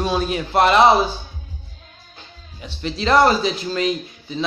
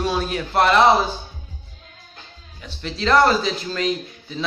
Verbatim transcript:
You're only getting five dollars. That's fifty dollars that you made.